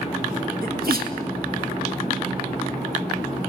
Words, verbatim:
(no speech)